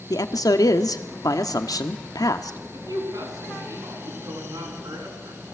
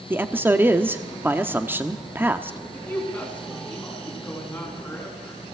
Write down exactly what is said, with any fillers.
The episode is, by assumption, past.